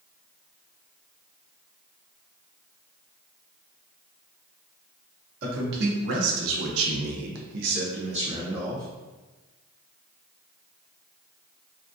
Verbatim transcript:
A complete rest is what you need, he said to Miss Randolph.